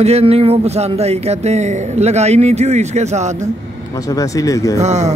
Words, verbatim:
मुझे नहीं वो पसंद आई, कहते हैं लगाई नहीं थी इसके साथ। अच्छा वैसे ही ले गए। हाँ।